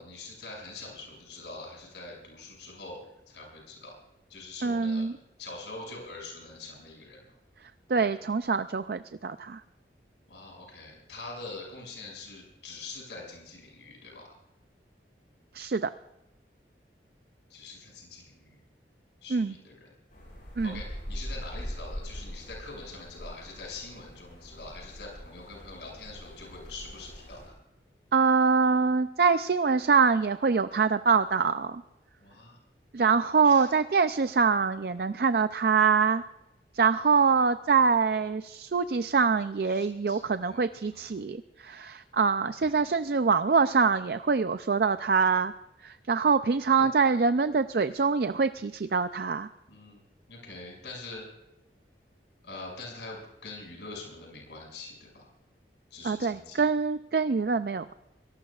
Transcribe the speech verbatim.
你是在很小的时候就知道了，还是在读书之后才会知道？就是说呢，嗯，小时候就耳熟能详的一个人。对，从小就会知道他。啊，OK，他的贡献是只是在经济领域，对吧？是的。只是在经济领域学嗯艺的人。嗯，OK，你是在哪里知道的？就是你是在课本上面知道，还是在新闻中知道，还是在朋友跟朋友聊天的时候就会时不时提到他？呃，在新闻上也会有他的报道，哇，然后在电视上也能看到他，然后在书籍上也有可能会提起，啊、现在甚至网络上也会有说到他，然后平常在人们的嘴中也会提起到他。嗯，OK，但是呃，但是它又跟娱乐什么的没关系，对吧？只啊、对，是经济。跟跟娱乐没有